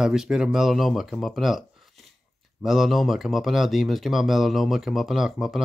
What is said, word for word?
Every spirit of melanoma, come up and out. Melanoma, come up and out. Demons, come out. Melanoma, come up and out. Come up and out.